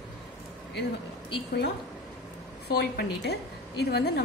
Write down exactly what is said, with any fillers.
இது ஈக்குவலா ஃபோல்ட் பண்ணிட்டு இது வந்து